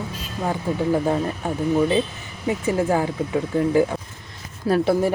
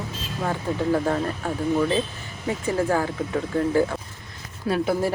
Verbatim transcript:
വറുത്തിട്ടുള്ളതാണ്. അതും കൂടി മിക്സിൻ്റെ ജാർക്ക് ഇട്ട് കൊടുക്കുന്നുണ്ട്. എന്നിട്ടൊന്ന്